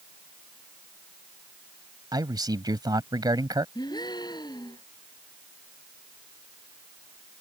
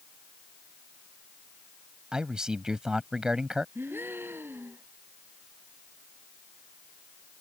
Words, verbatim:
I received your thought regarding car-